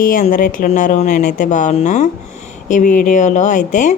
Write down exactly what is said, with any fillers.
అందరూ ఎట్లున్నారు? నేనైతే బాగున్నా. ఈ వీడియోలో అయితే